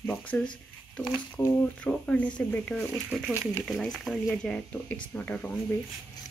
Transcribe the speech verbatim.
Boxes, तो उसको throw करने से बेटर उसको थोड़ा सा यूटिलाइज़ कर लिया जाए तो it's not a wrong way.